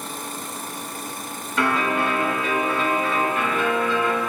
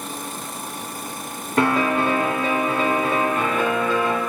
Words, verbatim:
(no speech)